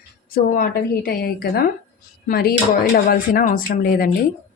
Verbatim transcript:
So water heat అయ్యాయి కదా, మరీ బాయిల్ అవ్వాల్సిన అవసరం లేదండి.